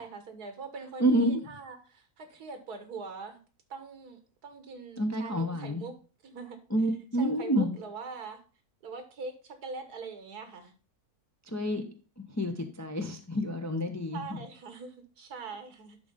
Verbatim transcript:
ใช่ค่ะ ส่วนใหญ่ เพราะว่าเป็นคนที่ อือฮึ ถ้า ถ้าเครียดปวดหัว ต้อง ต้องกินต้องได้ของหวชานมไาข่น มุก อืชานมไข่มุก หรืม อว่า หรือว่าเค้กช็อกโกแลต อะไรอย่างเงี้ยค่ะ ช่วย heal จิตใจ heal อารมณ์ได้ดี ใช่ ค่ะ ใช่ค่ะ